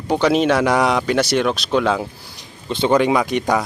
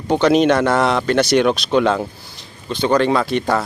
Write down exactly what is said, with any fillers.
po kanina na pinasirox ko lang, gusto ko ring makita